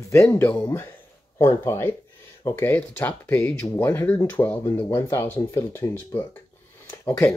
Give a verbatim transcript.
Vendome hornpipe, okay, at the top of page one hundred twelve in the one thousand Fiddle Tunes book. Okay,